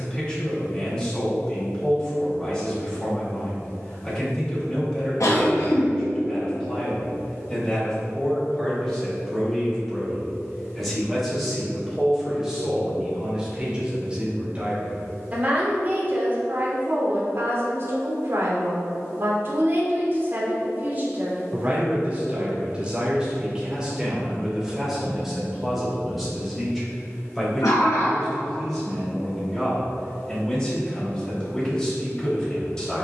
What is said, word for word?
The picture of a man's soul being pulled forth rises before my mind. I can think of no better picture to that of Clio than that of poor, hard-to-set Brodie of Brodie, as he lets us see the pull for his soul in the honest pages of his inward diary. The man in nature sprang forward past the stone driver, but too late to intercept the fugitive. The writer of this diary desires to be cast down under the facilness and plausibleness of his nature, by which he appears to please men more than God, and whence it comes that the wicked speak good of him.